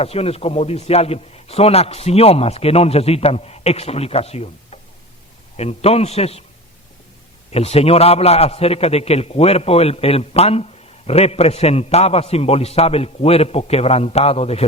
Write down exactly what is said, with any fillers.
como dice alguien, son axiomas que no necesitan explicación. Entonces, el Señor habla acerca de que el cuerpo, el, el pan, representaba, simbolizaba el cuerpo quebrantado de Jesús.